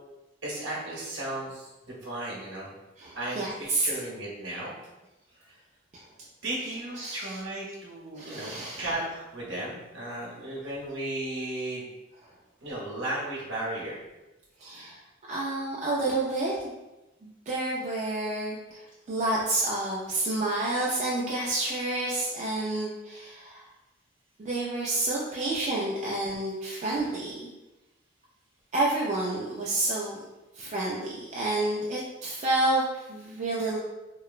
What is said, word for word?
It actually sounds divine, you know. I'm Yes. picturing it now. Did you try to, you know, chat with them, uh, even with, you know, language barrier? Um, a little bit. There were lots of smiles and gestures, and they were so patient and friendly. Everyone was so friendly, and it felt really